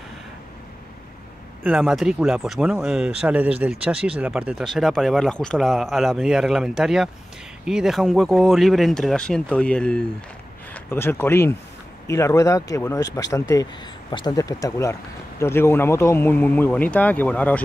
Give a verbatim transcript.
La matrícula, pues bueno, eh, sale desde el chasis, de la parte trasera, para llevarla justo a la, a la medida reglamentaria, y deja un hueco libre entre el asiento y el lo que es el colín y la rueda, que bueno, es bastante bastante espectacular. Yo os digo, una moto muy muy muy bonita, que bueno, ahora os